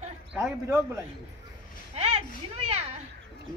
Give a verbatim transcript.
कहाँ के वीडियो बुलाइए? हैं जिन भैया